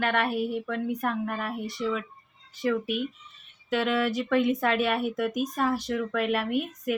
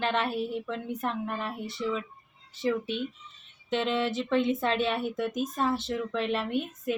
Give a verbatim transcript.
आहे हे पण मी सांगणार आहे शेवट शेवटी. तर जी पहिली साडी आहे तर ती सहाशे रुपयाला मी सेल